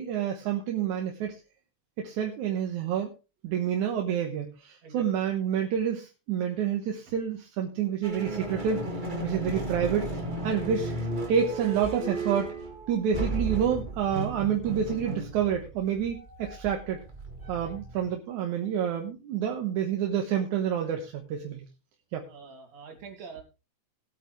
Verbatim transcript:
uh, something manifests itself in his her demeanor or behavior. So man, mental is mental health is still something which is very secretive, which is very private, and which takes a lot of effort to basically, you know, uh, I mean, to basically discover it or maybe extract it um, from the, I mean, uh, the basically the, the symptoms and all that stuff. Basically, yeah. Uh, I think uh,